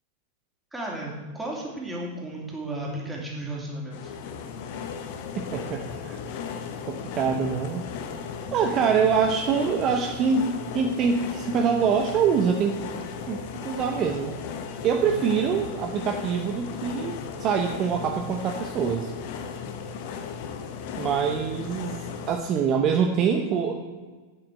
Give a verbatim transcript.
Cara, qual a sua opinião quanto a aplicativos de relacionamento? Complicado, não? Ah, cara, eu acho, eu acho que quem tem, se o pessoal gosta, usa, tem que usar mesmo. Eu prefiro aplicativo do que sair com o local para encontrar pessoas. Mas, assim, ao mesmo tempo,